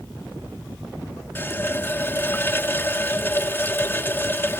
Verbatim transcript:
(no speech)